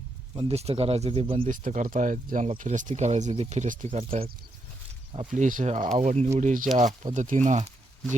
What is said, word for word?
बंदिस्त करायचं ते बंदिस्त करतायत, ज्यांना फिरस्ती करायचं ते फिरस्ती करतायत. आपली आवड निवडीच्या पद्धतीनं